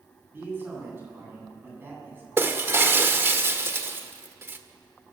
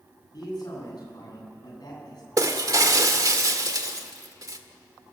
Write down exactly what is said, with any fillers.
These are retarding, but that is